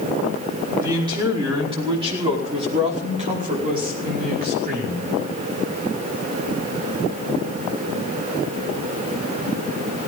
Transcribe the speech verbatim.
The interior into which he looked was rough and comfortless in the extreme.